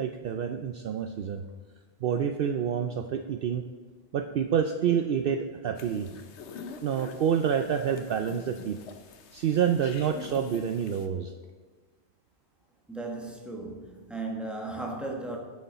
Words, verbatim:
like heaven in summer season. Body feels warm after eating, but people still eat it happily. Now, cold raita helps balance the heat. Season does not stop biryani lovers. That is true. And uh, after the